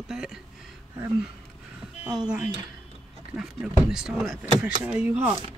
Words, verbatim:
bit. Um, all that. I'm gonna have to open this toilet, a bit of fresh air. Are you hot?